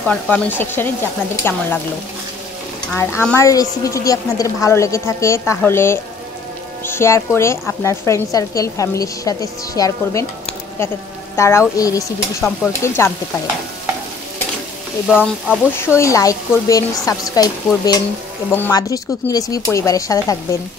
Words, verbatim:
Comment সেকশনে যে আপনাদের কেমন লাগলো। আর আমার রেসিপি যদি আপনাদের ভালো লেগে থাকে তাহলে শেয়ার করে আপনার ফ্রেন্ড সার্কেল ফ্যামিলির সাথে শেয়ার করবেন, যাতে তারাও এই রেসিপিটি সম্পর্কে জানতে পারে। এবং অবশ্যই লাইক করবেন, সাবস্ক্রাইব করবেন এবং মাধুরীস কুকিং রেসিপি পরিবারের সাথে থাকবেন।